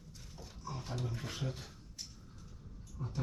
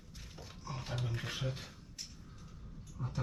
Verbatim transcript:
O, tak bym doszedł. A tam